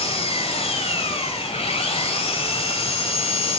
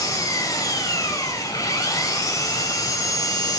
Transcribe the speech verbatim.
(no speech)